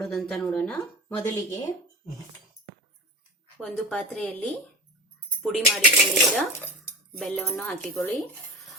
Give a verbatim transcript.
ಅಂತ ನೋಡೋಣ. ಮೊದಲಿಗೆ ಒಂದು ಪಾತ್ರೆಯಲ್ಲಿ ಪುಡಿ ಮಾಡಿಕೊಂಡಿದ್ದ ಬೆಲ್ಲವನ್ನು ಹಾಕಿಕೊಳ್ಳಿ.